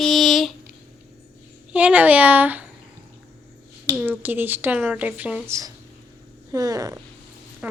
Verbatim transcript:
ಏನವ್ಯಾ ಇದು ಇಷ್ಟ ಅಲ್ಲ ನೋಡ್ರಿ ಫ್ರೆಂಡ್ಸ್ ಹ್ಞೂ